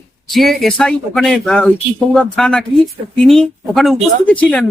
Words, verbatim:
যে এসআই ওখানে কি সৌরভ ঝা নাকি তিনি ওখানে উপস্থিত ছিলেন